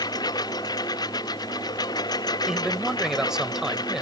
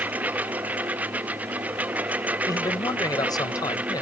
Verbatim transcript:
You've been wondering about some time, yeah.